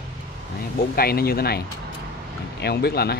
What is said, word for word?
bốn cây nó như thế này. Em không biết là nó